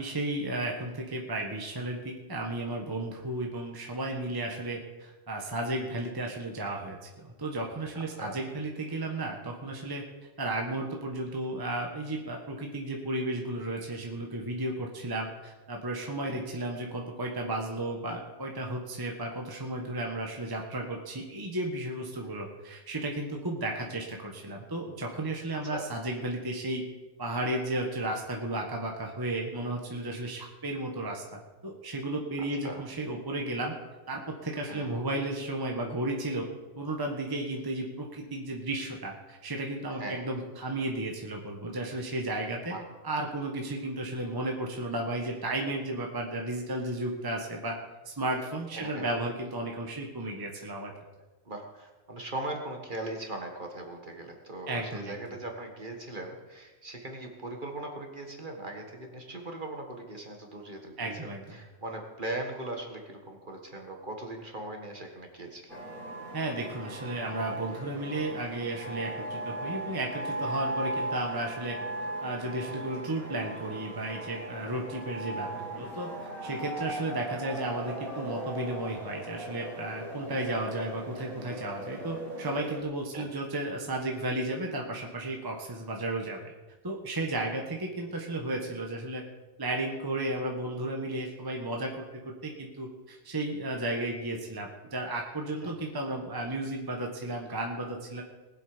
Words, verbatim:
সেই আ এখন থেকে প্রায় বিশ সালের দিকে আমি আমার বন্ধু এবং সবাই মিলে আসলে আ সাজেক ভ্যালিতে আসলে যাওয়া হয়েছিল। তো যখন আসলে আচ্ছা, সাজেক ভ্যালিতে গেলাম না, তখন আসলে তার আগ মুহূর্ত পর্যন্ত আ এই যে আ প্রাকৃতিক যে পরিবেশগুলো রয়েছে সেগুলোকে ভিডিও করছিলাম। তারপরে সময় দেখছিলাম যে কত কয়টা বাজলো বা কয়টা হচ্ছে বা কত সময় ধরে আমরা আসলে যাত্রা করছি। এই যে বিষয়বস্তুগুলো সেটা কিন্তু খুব দেখার চেষ্টা করছিলাম। তো যখনই আসলে আমরা আচ্ছা। সাজেক ভ্যালিতে সেই পাহাড়ের যে হচ্ছে রাস্তাগুলো আঁকাবাঁকা হয়ে মনে হচ্ছিল যে আসলে সাপের মতো রাস্তা। তো সেগুলো পেরিয়ে আচ্ছা, যখন সেই উপরে গেলাম, তারপর থেকে আসলে মোবাইলের সময় বা ঘড়ি ছিল, কোনটার দিকেই কিন্তু এই যে প্রাকৃতিক যে দৃশ্যটা, সেটা কিন্তু আমাকে হ্যাঁ, একদম থামিয়ে দিয়েছিল বলব। যে আসলে সেই জায়গাতে আ আর কোন কিছুই কিন্তু আসলে মনে পড়ছিল না বা এই যে টাইমের যে ব্যাপারটা, ডিজিটাল যে যুগটা আছে বা স্মার্টফোন হ্যাঁ, সেটার হ্যাঁ। ব্যবহার কিন্তু অনেকাংশেই কমে গিয়েছিল আমার ক্ষেত্রে। বাহ! মানে সময়ের কোনো খেয়ালই ছিল না এক কথায় বলতে গেলে। তো সেই একদমই, জায়গাটা যে একদমই। আপনারা গিয়েছিলেন, সেখানে কি পরিকল্পনা করে গিয়েছিলেন? আগে থেকে নিশ্চয়ই পরিকল্পনা করে গিয়েছেন, এত দূর যেহেতু একদম, গিয়েছেন। একদম। মানে প্ল্যান গুলো আসলে কিরকম করেছিলেন বা কতদিন সময় নিয়ে সেখানে গিয়েছিলেন? হ্যাঁ, দেখুন আসলে আমরা বন্ধুরা মিলে আগে আসলে একত্রিত হই এবং একত্রিত হওয়ার পরে কিন্তু আমরা আসলে আ যদি আসলে কোনো ট্যুর প্ল্যান করি বা এই যে আ রোড ট্রিপ এর যে ব্যাপারগুলো, তো সেক্ষেত্রে আসলে দেখা যায় যে আমাদের কিন্তু মতবিনিময় হয় যে আসলে আ কোনটায় যাওয়া যায় বা কোথায়, কোথায় যাওয়া যায়। তো সবাই কিন্তু বলছিল যে হচ্ছে সাজেক ভ্যালি যাবে তার পাশাপাশি কক্সেস বাজারও যাবে। তো সেই জায়গা থেকে কিন্তু আসলে হয়েছিল যে আসলে প্ল্যানিং করে আমরা বন্ধুরা মিলে সবাই মজা করতে, করতে কিন্তু সেই আ জায়গায় গিয়েছিলাম। যার আগ পর্যন্ত হুম, কিন্তু আমরা আ মিউজিক বাজাচ্ছিলাম, গান বাজাচ্ছিলাম।